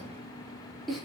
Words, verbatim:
(no speech)